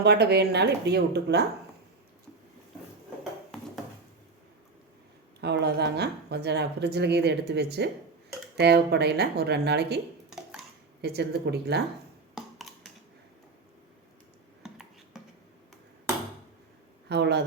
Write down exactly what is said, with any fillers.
பாட்டை வேணுனாலும் இப்படியே விட்டுக்கலாம். அவ்வளோதாங்க. கொஞ்சம் நான் ஃப்ரிட்ஜில் இதை எடுத்து வச்சு தேவைப்படையில் ஒரு ரெண்டு நாளைக்கு வச்சுருந்து குடிக்கலாம். அவ்வளோதான்.